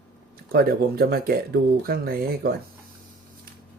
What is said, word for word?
ก็เดี๋ยวผมจะมาแกะดูข้างในให้ก่อน